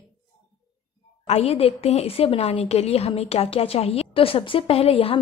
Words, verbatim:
आइए देखते हैं इसे बनाने के लिए हमें क्या क्या चाहिए। तो सबसे पहले यहाँ